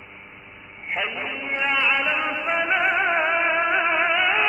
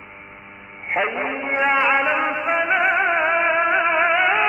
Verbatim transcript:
حي على الفلاح.